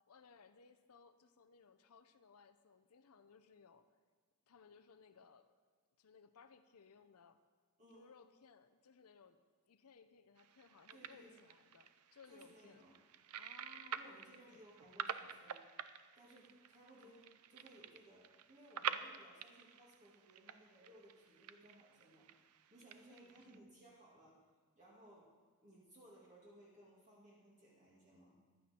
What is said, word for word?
外卖软件一搜就搜那种超市的外送，经常就是有，他们就说那个就是那个 barbecue 用的猪肉片，嗯、就是那种一片一片给它片好，然后冻起来的，就是那种片。啊，那我们这边是有韩国公司，但是它会就会有这个，因为我们比较相信 Costco 是觉得它那个肉的皮是更好切嘛。你想一想，它给你切好了，然后你做的时候就会更方便、更简单一些吗？